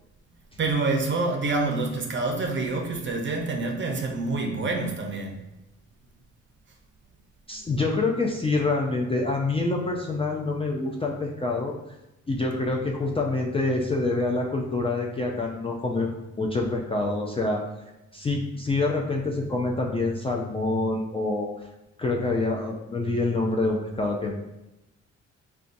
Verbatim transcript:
Pero eso, digamos, los pescados de río que ustedes deben tener deben ser muy buenos también. Yo creo que sí, realmente. A mí en lo personal no me gusta el pescado y yo creo que justamente se debe a la cultura de que acá no comemos mucho el pescado. O sea, sí, sí de repente se come también salmón o creo que había, me olvidé el nombre de un pescado que